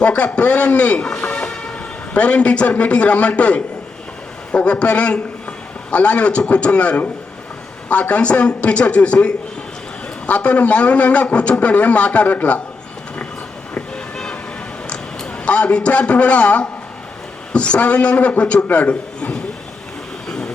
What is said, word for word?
ఒక పేరెంట్ని parent teacher meeting రమ్మంటే ఒక పేరెంట్ అలానే వచ్చి కూర్చున్నారు. ఆ కన్సర్న్ టీచర్ చూసి అతను మౌనంగా కూర్చుంటాడు, ఏం మాట్లాడట్లా. ఆ విద్యార్థి కూడా సైలెంట్గా కూర్చుంటాడు.